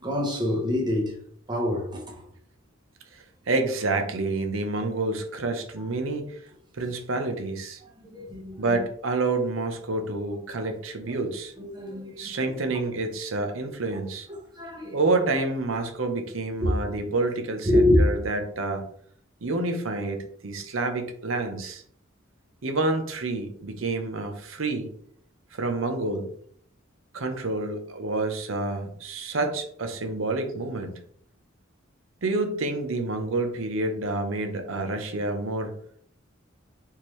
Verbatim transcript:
consolidate power. Exactly, the Mongols crushed many principalities but allowed Moscow to collect tributes, strengthening its uh, influence. Over time, Moscow became uh, the political center that uh, unified the Slavic lands. Ivan the Third became uh, free from Mongol control was uh, such a symbolic moment. Do you think the Mongol period uh, made uh, Russia more